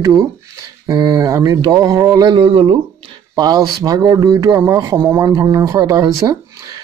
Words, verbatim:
two আমি দহ হৰলৈ লৈ গ'লোঁ পাঁচ ভাগৰ দুইটো আমাৰ সমমান ভগ্নাংশ এটা হৈছে